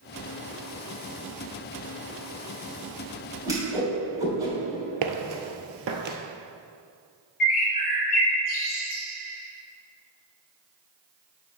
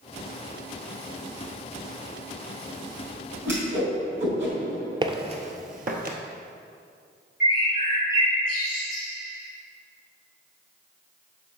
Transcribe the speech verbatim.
(no speech)